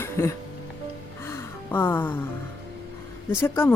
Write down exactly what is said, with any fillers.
와, 근데 색감은